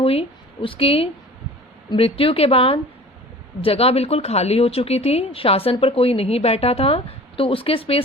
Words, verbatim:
हुई, उसकी मृत्यु के बाद जगह बिल्कुल खाली हो चुकी थी, शासन पर कोई नहीं बैठा था, तो उसके स्पेस